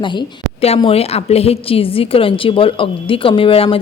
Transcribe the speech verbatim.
नाही, त्यामुळे आपले हे चीजी क्रंची बॉल अगदी कमी वेळामध्ये